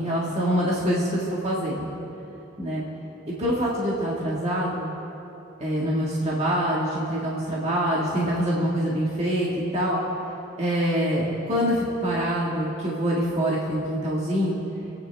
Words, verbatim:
em relação a uma das coisas que eu estou fazendo, né? E pelo fato de eu estar atrasado é, nos meus trabalhos, de entregar meus trabalhos, de tentar fazer alguma coisa bem feita e tal, é, quando eu fico parado, que eu vou ali fora, aqui no quintalzinho,